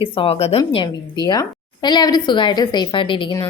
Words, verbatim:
സ്വാഗതം. ഞാൻ വിദ്യ. എല്ലാവരും സുഖമായിട്ട് സേഫായിട്ട് ഇരിക്കുന്നു